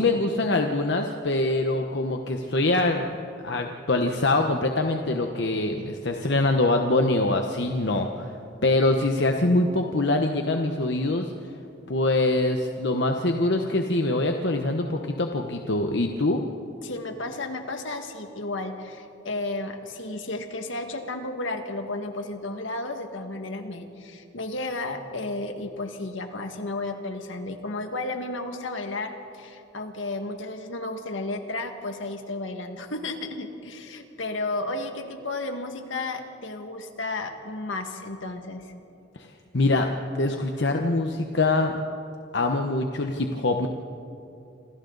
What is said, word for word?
Me gustan algunas, pero como que estoy a- actualizado completamente lo que está estrenando Bad Bunny o así, no. Pero si se hace muy popular y llega a mis oídos, pues lo más seguro es que sí, me voy actualizando poquito a poquito. ¿Y tú? Sí, me pasa, me pasa así igual. Eh, si, si es que se ha hecho tan popular que lo ponen pues en todos lados, de todas maneras me, me llega eh, y pues sí, ya pues, así me voy actualizando. Y como igual a mí me gusta bailar, aunque muchas veces no me guste la letra, pues ahí estoy bailando. Pero oye, ¿qué tipo de música te gusta más entonces? Mira, de escuchar música, amo mucho el hip hop.